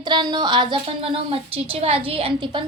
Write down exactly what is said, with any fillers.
मित्रांनो, आज आपण बनवू मच्छीची भाजी आणि ती पण